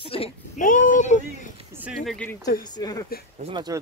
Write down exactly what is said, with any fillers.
Soon they're getting too soon.